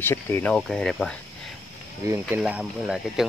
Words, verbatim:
Xích thì nó ok đẹp rồi. Riêng cái lam với lại cái chân